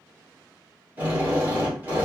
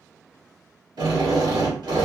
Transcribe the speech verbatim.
(no speech)